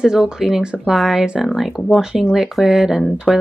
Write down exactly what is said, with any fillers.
This is all cleaning supplies and like washing liquid and toilet